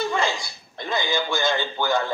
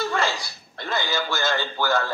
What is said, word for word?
diferencia. Hay una, ella puede, él puede darle